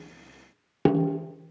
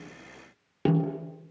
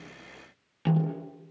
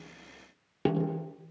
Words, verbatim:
(no speech)